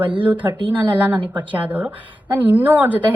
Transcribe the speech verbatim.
Twelve ಥರ್ಟೀನಲ್ಲೆಲ್ಲ ನನಗೆ ಪರಿಚಯ ಆದವರು. ನಾನು ಇನ್ನೂ ಅವ್ರ ಜೊತೆ